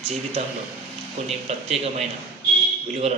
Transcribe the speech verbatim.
జీవితంలో కొన్ని ప్రత్యేకమైన విలువలను